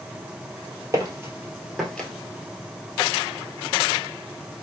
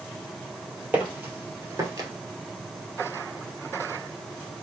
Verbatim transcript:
(no speech)